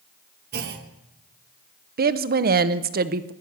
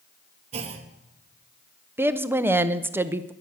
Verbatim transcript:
Bibbs went in and stood before